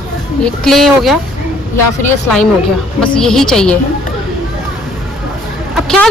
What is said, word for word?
ये क्ले हो गया या फिर ये स्लाइम हो गया, बस यही चाहिए। अब क्या